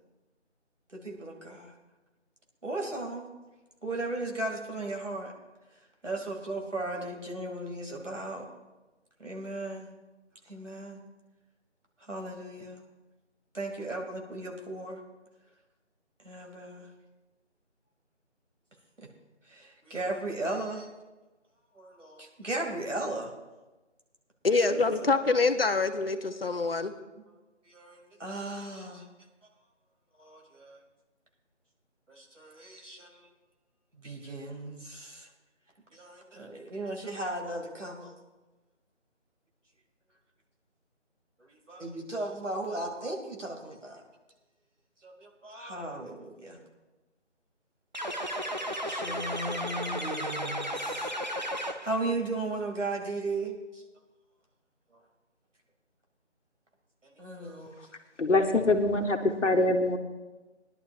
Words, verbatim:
the people of God. Or song, whatever it is God has put on your heart. That's what Flow Friday genuinely is about. Amen. Amen. Hallelujah. Thank you, Evelyn, for your pour. Amen. Gabriella. Gabriella. Yes, I was talking indirectly to someone. Ah. Begins. You know, she had another couple. And you're talking about who I think you're talking about. Hallelujah. How are you doing, woman of God, Dee Dee? Mm. Blessings, everyone. Happy Friday, everyone.